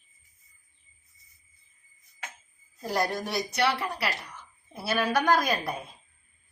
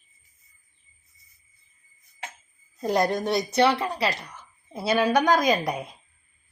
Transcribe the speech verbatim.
എല്ലാവരും ഒന്ന് വെച്ച് നോക്കണം കേട്ടോ, എങ്ങനെ ഉണ്ടെന്ന് അറിയണ്ടേ.